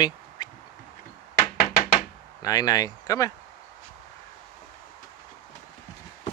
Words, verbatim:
Này này, come here.